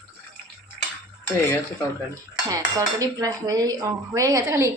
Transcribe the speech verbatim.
হয়ে গেছে তরকারি। হ্যাঁ তরকারি প্রায় হয়ে হয়ে গেছে, খালি